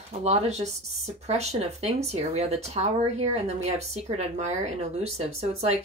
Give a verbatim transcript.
a lot of just suppression of things here. We have the Tower here, and then we have Secret Admirer and Elusive. So it's like